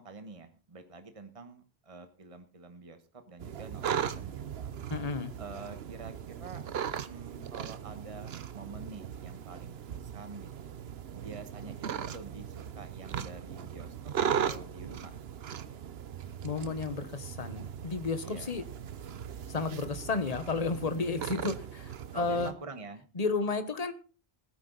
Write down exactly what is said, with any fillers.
makanya nih ya, balik lagi tentang uh, film-film bioskop dan juga nonton kita. Uh, kira-kira hmm, kalau ada momen nih yang paling berkesan gitu, biasanya itu lebih suka yang dari bioskop atau di rumah? Momen yang berkesan di bioskop yeah. sih sangat berkesan ya kalau yang four D X itu. Uh, kurang ya. Di rumah itu kan